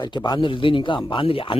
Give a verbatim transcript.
이렇게 마늘을 넣으니까 마늘이 안